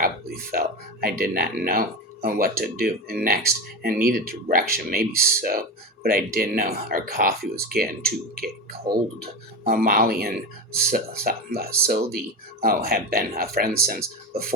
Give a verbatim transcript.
probably felt. I did not know what to do next and needed direction, maybe so. But I did know our coffee was getting to get cold. Uh, Molly and S- S- Sylvie uh, have been uh, friends since before.